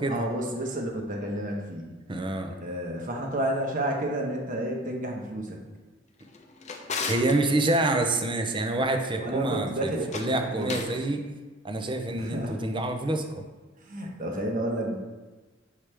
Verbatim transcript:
كده. اه بص، لسه اللي كنت اكلمك فيه. اه. آه، فاحنا طلع اشاعه كده ان انت ايه بتنجح بفلوسك. هي مش إشاعة بس ماشي، يعني واحد في وانا كنت حكومة في, في كلية داخل حكومية زيي، أنا شايف إن أنتوا بتنجحوا بفلوسكم. طب خليني اقول لك